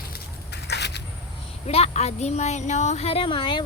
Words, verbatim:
ഇവിടെ അതിമനോഹരമായ